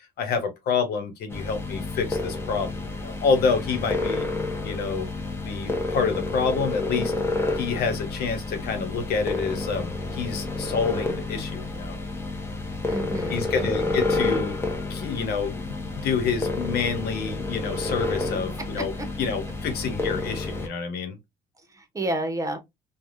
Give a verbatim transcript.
I have a problem, can you help me fix this problem? Although he might be, you know, be part of the problem, at least he has a chance to kind of look at it as, um, he's solving the issue, you know? He's Mhm. gonna get to, k you know, do his manly, you know, service of, you know you know, fixing your issue, you know what I mean? Yeah, yeah.